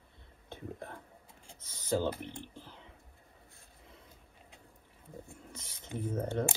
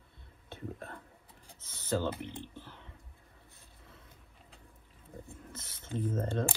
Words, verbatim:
to uh, Celebi. Sleeve that up.